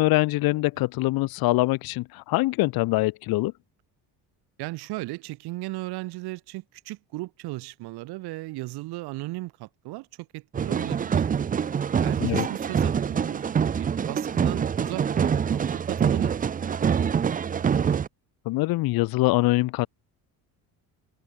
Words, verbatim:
Öğrencilerin de katılımını sağlamak için hangi yöntem daha etkili olur? Yani şöyle, çekingen öğrenciler için küçük grup çalışmaları ve yazılı anonim katkılar çok etkili olabilir. Belki Evet. şunu söz hakkı tanıyıp baskıdan uzak bir ortamda katılabilir. Sanırım yazılı anonim